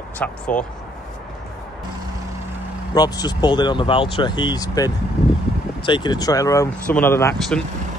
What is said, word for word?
tap four. Rob's just pulled in on the Valtra. He's been taking a trailer home. Someone had an accident.